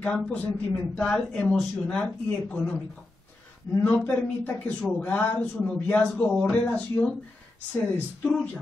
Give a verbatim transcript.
campo sentimental, emocional y económico. No permita que su hogar, su noviazgo o relación se destruya